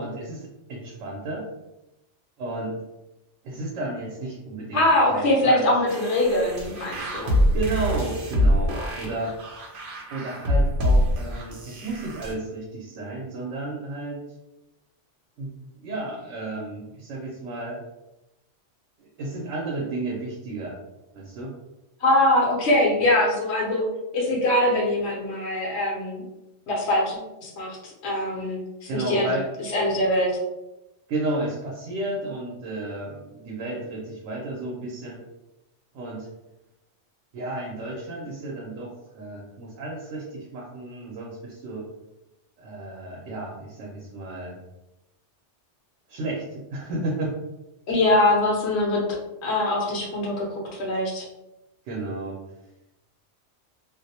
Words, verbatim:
Und es ist entspannter und es ist dann jetzt nicht unbedingt Ah, okay, vielleicht auch mit den Regeln, meinst du? Genau, genau. Oder oder halt auch, ähm, es muss nicht alles richtig sein, sondern halt, hm, ja, ähm, ich sage jetzt mal es sind andere Dinge wichtiger, weißt du? Ah, okay, ja, so also, ist egal, wenn jemand mal, ähm, was Falsches macht, ähm, ist nicht die Genau, Ende weil das Ende der Welt. genau, es passiert und, äh, die Welt dreht sich weiter so 'n bisschen. Und ja, in Deutschland ist ja dann doch äh, du musst alles richtig machen, sonst bist du, äh, ja, ich sage jetzt mal schlecht. Ja, was Sinne wird, äh, auf dich runtergeguckt vielleicht. Genau.